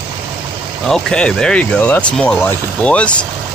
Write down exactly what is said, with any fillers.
Okay, there you go. That's more like it, boys.